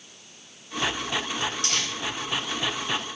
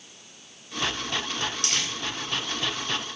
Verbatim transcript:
(no speech)